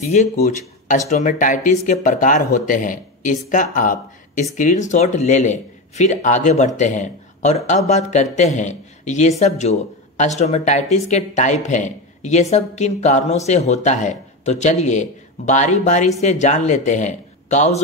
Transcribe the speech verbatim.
ये कुछ स्टोमेटाइटिस के प्रकार होते हैं। इसका आप स्क्रीनशॉट ले लें। फिर आगे बढ़ते हैं और अब बात करते हैं ये सब जो स्टोमेटाइटिस के टाइप हैं ये सब किन कारणों से होता है। तो चलिए बारी बारी से जान लेते हैं। काउज